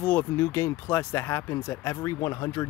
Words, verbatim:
of New Game Plus that happens at every one hundred